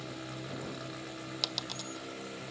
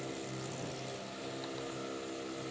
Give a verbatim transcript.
(no speech)